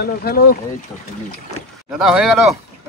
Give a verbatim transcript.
hello hello এই তো দাদা হয়ে গেল